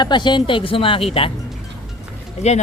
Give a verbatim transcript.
Pasyente, gusto makakita? Ayan,